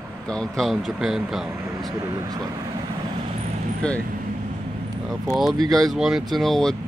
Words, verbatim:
Downtown Japantown. That's what it looks like. Okay. Uh, for all of you guys wanted to know what